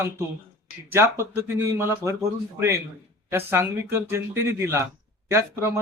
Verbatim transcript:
सांगतो ज्या पद्धतीने मला भरभरून प्रेम त्या सांगवीकर जनतेने दिला त्याचप्रमाणे